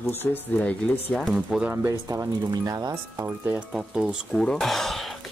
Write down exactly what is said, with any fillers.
luces de la iglesia, como podrán ver, estaban iluminadas. Ahorita ya está todo oscuro.